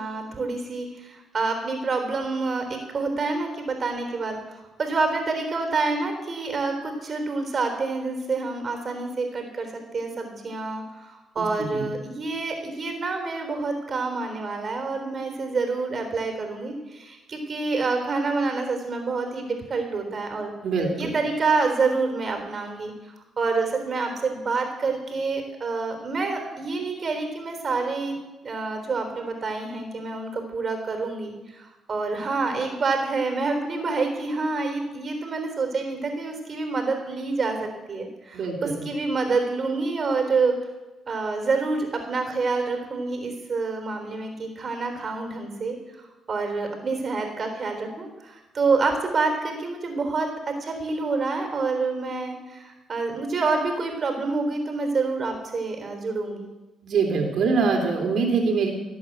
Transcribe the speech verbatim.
हाँ, थोड़ी-सी अ, अपनी प्रॉब्लम एक होता है ना कि बताने के बाद और जो आपने तरीका बताया ना कि अ, कुछ टूल्स आते हैं जिनसे हम आसानी से कट कर सकते हैं सब्जियाँ जी, और जी। ये ये ना मेरे बहुत काम आने वाला है और मैं इसे ज़रूर अप्लाई करूँगी क्योंकि अ, खाना बनाना सच में बहुत ही डिफ़िकल्ट होता है और ये बिल्कुल। तरीका ज़रूर मैं अपनाऊँगी। और सच में आपसे बात करके अ, मैं ये नहीं कह रही कि मैं सारे अ, जो आपने बताई हैं कि मैं उनका पूरा करूँगी। और हाँ, एक बात है मैं अपनी भाई की हाँ, ये ये तो मैंने सोचा ही नहीं था कि उसकी भी मदद ली जा सकती है। बिल्कुल। उसकी भी मदद लूँगी और अ, ज़रूर अपना ख़्याल रखूँगी इस मामले में कि खाना खाऊँ ढंग से और अपनी सेहत का ख़्याल रखूँ। तो आपसे बात करके मुझे बहुत अच्छा फ़ील हो रहा है और मैं अ, मुझे और भी कोई प्रॉब्लम होगी तो मैं ज़रूर आपसे अ, जुड़ूँगी। जी, बिल्कुल, और उम्मीद है कि मेरी